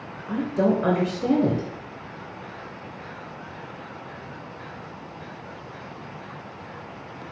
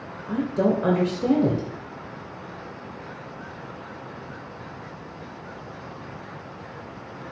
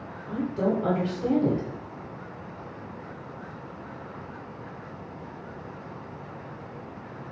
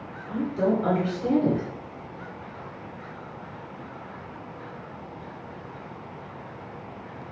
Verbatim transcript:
I don't understand it.